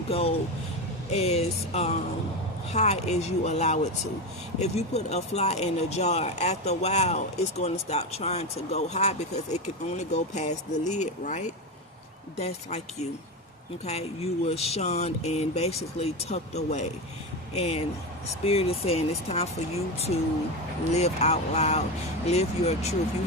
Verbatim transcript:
go as um, high as you allow it to. If you put a fly in a jar, after a while, it's going to stop trying to go high because it can only go past the lid, right? That's like you, okay? You were shunned and basically tucked away. And Spirit is saying it's time for you to live out loud, live your truth. You